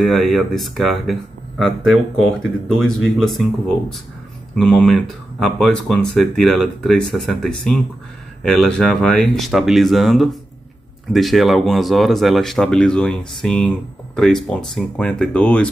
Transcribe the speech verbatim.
aí a descarga até o corte de dois vírgula cinco volts. No momento, após quando você tira ela de três vírgula sessenta e cinco, ela já vai estabilizando. Deixei ela algumas horas, ela estabilizou em três vírgula cinquenta e dois,